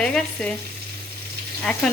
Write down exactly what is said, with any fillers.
হয়ে গেছে এখন